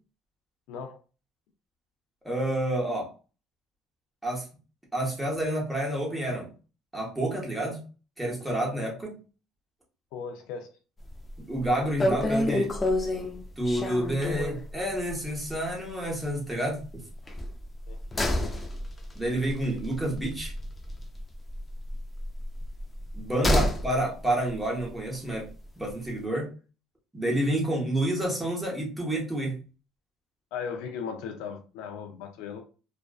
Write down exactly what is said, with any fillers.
Não. Ah, ó, as, as festas ali na praia na Open eram a Poca, tá ligado? Que era estourado na época. Pô, esquece. O Gago original, que era Opening and aquele closing tudo shower door. bem, é necessário essas, tá ligado? Daí ele veio com Lucas Beach, Banda para, Parangolé, não conheço, mas é bastante seguidor. Daí ele vem com Luísa Sonza e Tuê Tuê. Ah, eu vi que o Matuê tava na rua Matuelo.